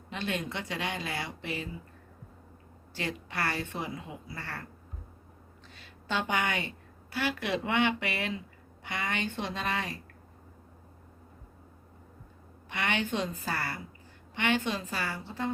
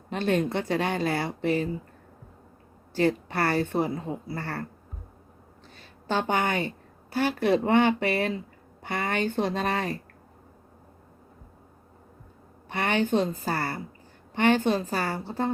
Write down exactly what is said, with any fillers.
นักเรียนก็จะได้แล้วเป็นเจ็ดพายส่วนหกนะคะต่อไปถ้าเกิดว่าเป็นพายส่วนอะไรพายส่วนสามพายส่วนสามก็ต้อง